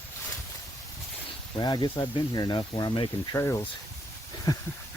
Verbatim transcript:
Well, I guess I've been here enough where I'm making trails.